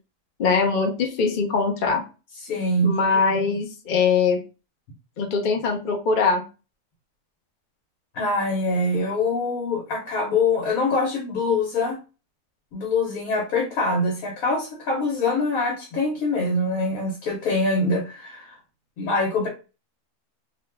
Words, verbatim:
né? É muito difícil encontrar. Sim. Mas é, eu tô tentando procurar. Ai, é, eu acabo. Eu não gosto de blusa, blusinha apertada. Assim, a calça eu acabo usando a que tem aqui mesmo, né? As que eu tenho ainda. Aí comprei.